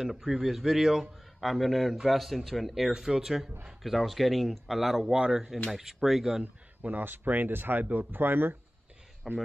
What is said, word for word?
In the previous video, I'm going to invest into an air filter because I was getting a lot of water in my spray gun when I was spraying this high build primer.